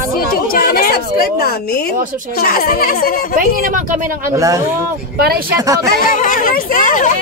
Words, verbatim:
YouTube channel. Subscribe namin. Oh, subscribe namin. Pahingin naman kami ng ano mo. Para i-shoutout.